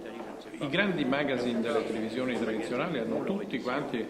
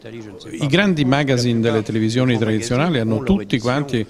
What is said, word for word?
I grandi magazine delle televisioni tradizionali hanno tutti quanti